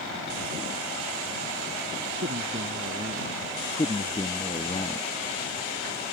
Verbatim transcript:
Couldn't have been more right. Couldn't have been more right.